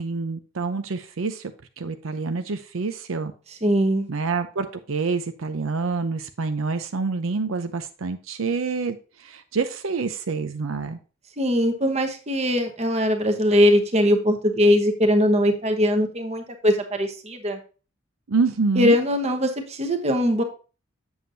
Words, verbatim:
tão difícil, porque o italiano é difícil, Sim. né, português, italiano, espanhóis são línguas bastante difíceis, não é? Sim, por mais que ela era brasileira e tinha ali o português e querendo ou não o italiano tem muita coisa parecida, Uhum. querendo ou não você precisa ter um bom